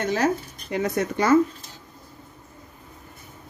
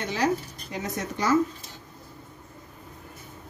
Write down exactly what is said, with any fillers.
இதில் எண்ணெய் சேர்த்துக்கலாம்.